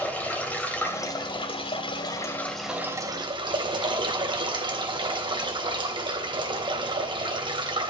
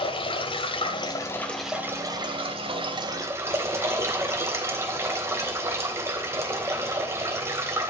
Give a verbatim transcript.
(no speech)